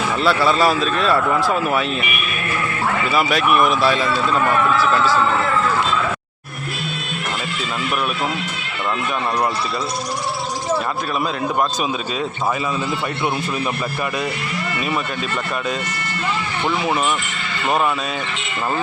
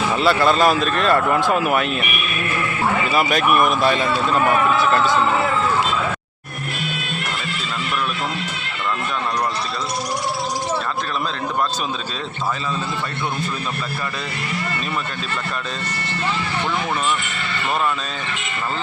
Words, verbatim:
நல்ல கலர்லாம் வந்திருக்கு. அட்வான்ஸாக வந்து வாங்கிங்க. இதுதான் பேக்கிங் வரும் தாய்லாந்துலேருந்து நம்ம பிரித்து கண்டிஷன் பண்ணுவோம். அனைத்து நண்பர்களுக்கும் ரம்ஜான் நல்வாழ்த்துக்கள். ஞாயிற்றுக்கிழமை ரெண்டு பாக்ஸ் வந்திருக்கு. தாய்லாந்துலேருந்து ஃபைட் வரும்னு சொல்லியிருந்தோம். பிளக்கார்டு, நியூமக்கண்டி பிளக்கார்டு, ஃபுல் மூணு, ஃப்ளோரானு, நல்ல